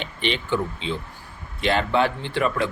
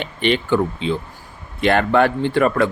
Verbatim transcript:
એક રૂપિયો. ત્યારબાદ મિત્રો આપણે